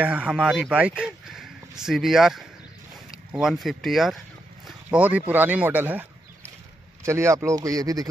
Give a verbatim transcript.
हमारी bike C B are one fifty are बहुत ही पुरानी मॉडल है। चलिए आप लोगों को ये भी दिख